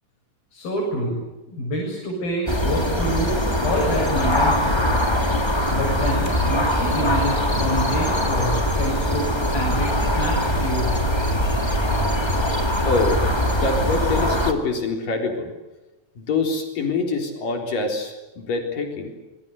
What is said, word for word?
So true. Bills to pay, work to do, all that matters. But then, what's the magic on days where Facebook and it snaps you? Oh, the Hubble telescope is incredible. Those images are just breathtaking.